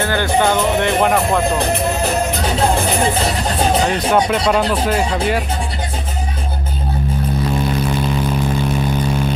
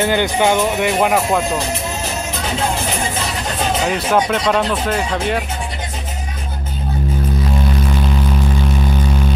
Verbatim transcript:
En el estado de Guanajuato. Ahí está preparándose Javier.